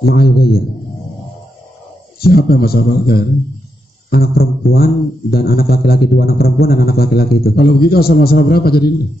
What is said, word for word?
ma'al ghayr. Siapa Mas ma'al ghayr? Anak perempuan dan anak laki-laki, dua anak perempuan dan anak laki-laki itu. Kalau begitu asal masalah berapa jadi ini?